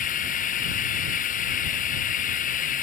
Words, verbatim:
(no speech)